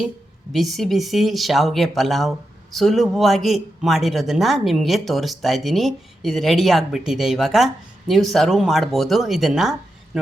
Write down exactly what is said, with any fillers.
ಬಿಸಿ ಬಿಸಿ ಶಾವಿಗೆ ಪಲಾವ್ ಸುಲಭವಾಗಿ ಮಾಡಿರೋದನ್ನು ನಿಮಗೆ ತೋರಿಸ್ತಾ ಇದ್ದೀನಿ. ಇದು ರೆಡಿ ಆಗಿಬಿಟ್ಟಿದೆ. ಇವಾಗ ನೀವು ಸರ್ವ್ ಮಾಡ್ಬೋದು ಇದನ್ನು.